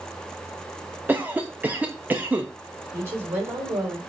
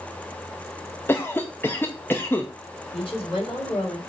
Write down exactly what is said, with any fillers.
Which is well known.